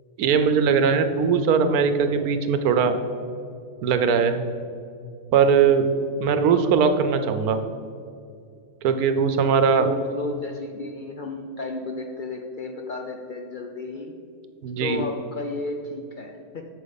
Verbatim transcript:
ये मुझे लग रहा है रूस और अमेरिका के बीच में थोड़ा लग रहा है, पर मैं रूस को लॉक करना चाहूँगा, क्योंकि रूस हमारा। चलो जैसे कि हम टाइम को देखते देखते बता देते हैं जल्दी ही, जी। तो आपका ये ठीक है।